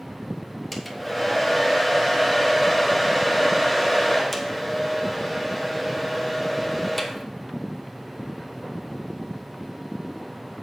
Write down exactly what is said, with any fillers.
(no speech)